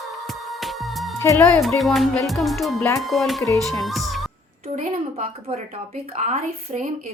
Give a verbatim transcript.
Hello everyone, welcome to Black Wall Creations. Today நம்ம பார்க்க போற டாபிக் ஆரி ஃப்ரேம்